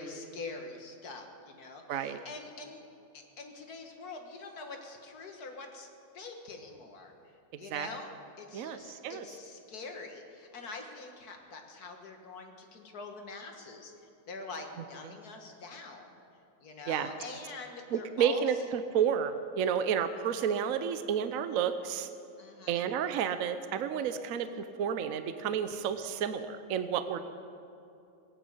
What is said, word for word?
scary stuff, you know? Right. And and in today's world, you don't know what's truth or what's fake anymore. You Exactly. know? It's Yes, just yes. it's scary. And I think ha that's how they're going to control the masses. They're, like, Mhm. dumbing us down, you know? Yes. And Like, they're making us also conform, you know, in our personalities and our looks and our Mhm. habits. Everyone is kind of conforming and becoming so similar in what we're